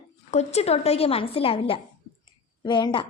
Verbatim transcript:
കൊച്ചു ടോട്ടോയ്ക്ക് മനസ്സിലാവില്ല. വേണ്ട,